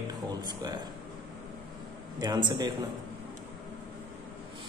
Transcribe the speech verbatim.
Whole square. ध्यान से देखना।